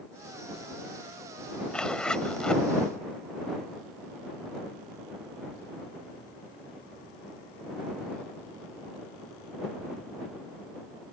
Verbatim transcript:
(no speech)